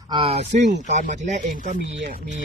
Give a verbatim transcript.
อ่าซึ่งตอนมาทีแรกเองก็มีมี